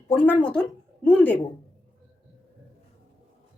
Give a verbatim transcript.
পরিমাণ মতন নুন দেব।